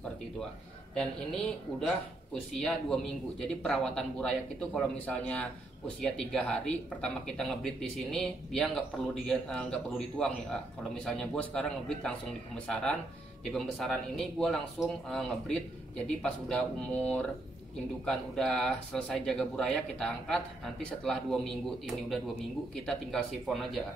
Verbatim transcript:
seperti itu. Dan ini udah usia dua minggu. Jadi perawatan burayak itu kalau misalnya usia tiga hari, pertama kita ngebreed di sini, dia nggak perlu di, nggak perlu dituang ya. Kalau misalnya gue sekarang ngebreed langsung di pembesaran, di pembesaran ini gue langsung uh, ngebreed. Jadi pas udah umur indukan udah selesai jaga burayak, kita angkat. Nanti setelah dua minggu, ini udah dua minggu, kita tinggal sifon aja.